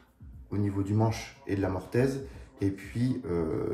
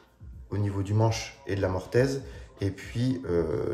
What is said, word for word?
au niveau du manche et de la mortaise. Et puis, euh,